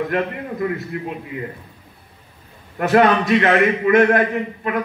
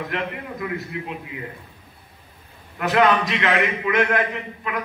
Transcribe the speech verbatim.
जाती ना थोडी स्लिप होती आहे तसं आमची गाडी पुढे जायची परत